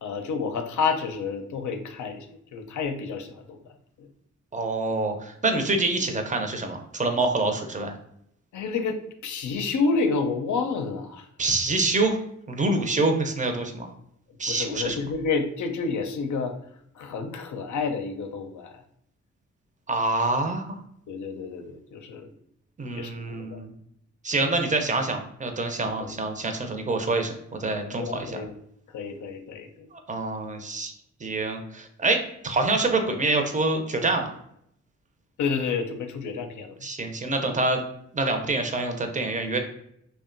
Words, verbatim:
呃，就我和他其实都会看一些，就是他也比较喜欢动漫。哦，那你们最近一起在看的是什么？除了猫和老鼠之外，哎，那个貔貅那个我忘了。貔貅、鲁鲁修是那个东西吗？貔不是不是，貅是什么？这这这这就也是一个很可爱的一个动漫。啊？对对对对对，就是也是这个。嗯，行，那你再想想，要等想想想清楚，你跟我说一声，我再种草一下。可以可以可以可以。嗯，行。哎，好像是不是鬼灭要出决战了？对对对，准备出决战片了。行行，那等他那两部电影上映，在电影院约